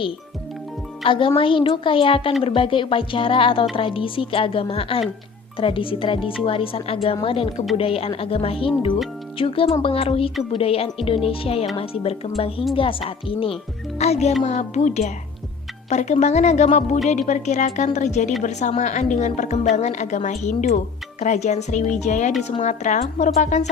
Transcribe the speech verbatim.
Agama Hindu kaya akan berbagai upacara atau tradisi keagamaan. Tradisi-tradisi warisan agama dan kebudayaan agama Hindu juga mempengaruhi kebudayaan Indonesia yang masih berkembang hingga saat ini. Agama Buddha. Perkembangan agama Buddha diperkirakan terjadi bersamaan dengan perkembangan agama Hindu. Kerajaan Sriwijaya di Sumatera merupakan